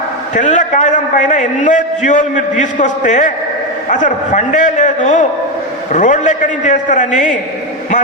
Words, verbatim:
తెల్ల కాగితం పైన ఎన్నో జియోలు మీరు తీసుకొస్తే అసలు ఫండే లేదు, రోడ్లు ఎక్కడి నుంచి చేస్తారని